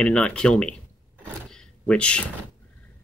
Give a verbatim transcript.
and it not kill me, which